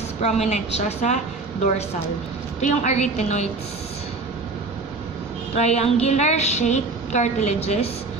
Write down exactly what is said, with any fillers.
Prominent siya sa dorsal. Ito yung arytenoids. Triangular shaped cartilages